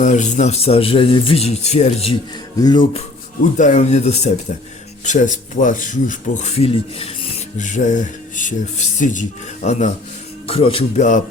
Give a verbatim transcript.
Nasz znawca, że nie widzi, twierdzi lub udają niedostępne. Przez płacz już po chwili, że się wstydzi, a na kroczu biała